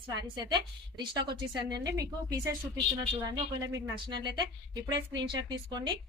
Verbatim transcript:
సారీస్ అయితే రీస్టాక్ వచ్చేసిందండి. మీకు పీసెస్ చూపిస్తున్నా చూడండి. ఒకవేళ మీకు నచ్చినట్లయితే ఇప్పుడే స్క్రీన్ షాట్ తీసుకోండి.